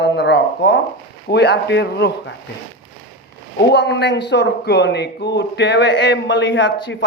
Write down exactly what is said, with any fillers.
neraka kuwi ade ruh kabeh. Wong ning surga niku dheweke melihat sifat